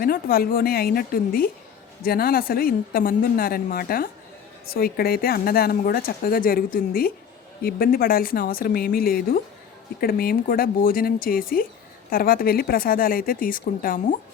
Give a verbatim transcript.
Eleven ట్వెల్వ్నే అయినట్టుంది. జనాలు అసలు ఇంతమంది ఉన్నారనమాట. సో ఇక్కడైతే అన్నదానం కూడా చక్కగా జరుగుతుంది. ఇబ్బంది పడాల్సిన అవసరం ఏమీ లేదు. ఇక్కడ మేము కూడా భోజనం చేసి తర్వాత వెళ్ళి ప్రసాదాలు అయితే తీసుకుంటాము.